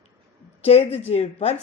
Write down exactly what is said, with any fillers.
ചെയ്ത് ജീവിപ്പാൻ